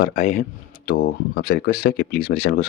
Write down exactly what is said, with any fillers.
पर आए हैं, तो आपसे रिक्वेस्ट है कि प्लीज़ मेरे चैनल को